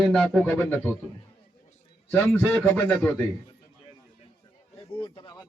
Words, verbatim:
નાખવું ખબર નથી હોતું, ચમ છે ખબર નથી હોતી.